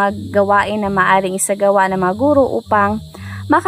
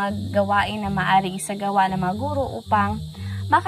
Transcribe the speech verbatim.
gawain na maaring isagawa ng mga guro upang